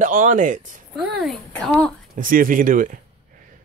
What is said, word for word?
on it. My God. Let's see if he can do it.